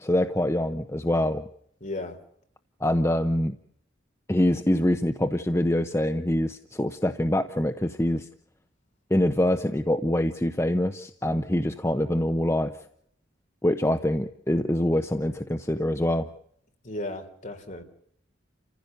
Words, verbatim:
so they're quite young as well. Yeah. And um, he's he's recently published a video saying he's sort of stepping back from it because he's inadvertently got way too famous and he just can't live a normal life, which I think is, is always something to consider as well. Yeah, definitely.